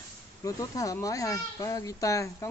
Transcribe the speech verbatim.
Bluetooth thoải mái ha, có guitar, có